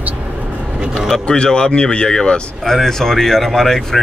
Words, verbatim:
अब कोई जवाब नहीं है भैया के पास। अरे सॉरी यार, हमारा एक फ्रेंड